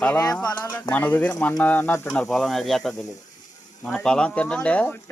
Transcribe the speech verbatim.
పొలం మన దగ్గర మన అన్నట్టున్నారు పొలం ఎట్లా తెలియదు మన పొలం తింటే